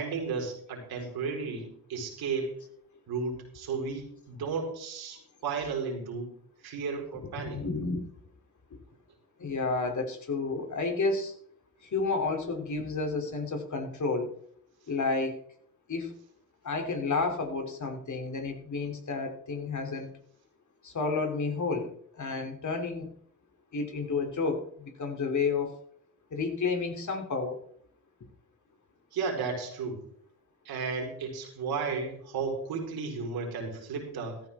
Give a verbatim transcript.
handing us a temporary escape route so we don't spiral into fear or panic. Yeah, that's true. I guess humor also gives us a sense of control. Like, if I can laugh about something, then it means that thing hasn't swallowed me whole. And turning it into a joke becomes a way of reclaiming some power. Yeah, that's true. And it's wild how quickly humor can flip the